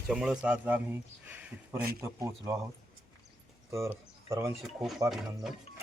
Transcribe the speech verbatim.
त्यामुळंच आज आम्ही इथपर्यंत पोहोचलो आहोत. तर सर्वांचे खूप अभिनंदन.